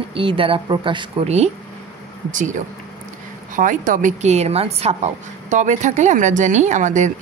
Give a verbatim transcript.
ই দ্বারা প্রকাশ করি জিরো হয় তবে কে এর মান ছাপাও। তবে থাকলে আমরা জানি আমাদের